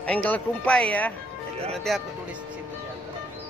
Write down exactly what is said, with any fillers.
Angle tumpai ya. Itu nanti aku tulis di situ.